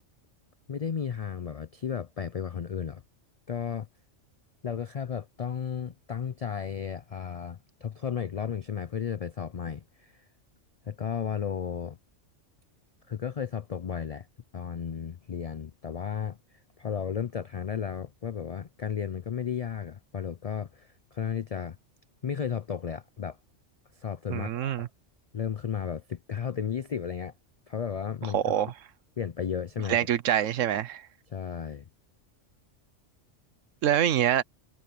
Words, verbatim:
ไม่ได้มีทางแบบว่าที่แบบแปลกไปกว่าคนอื่นหรอกก็เราก็แค่แบบต้องตั้งใจอ่าทบทวนมาอีกรอบหนึ่งใช่ไหมเพื่อที่จะไปสอบใหม่แล้วก็วาโลคือก็เคยสอบตกบ่อยแหละตอนเรียนแต่ว่าพอเราเริ่มจัดทางได้แล้วว่าแบบว่าการเรียนมันก็ไม่ได้ยากอะวาโลก็ค่อนข้างที่จะไม่เคยสอบตกเลยอะแบบสอบส่วอืนมากมเริ่มขึ้นมาแบบสิบเก้าเต็มยี่สิบอะไรเงี้ยเพราะแบบว่าโมันก็หเปลี่ยนไปเยอะใช่ไหม แรงจูงใจใช่ไหมใช่แล้วอย่างเงี้ย